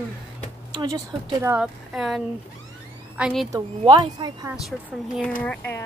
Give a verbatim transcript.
I just hooked it up and I need the Wi-Fi password from here, and